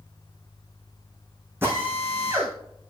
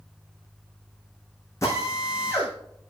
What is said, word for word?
(no speech)